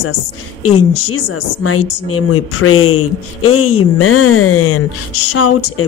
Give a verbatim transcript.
In Jesus' mighty name we pray. Amen. Shout a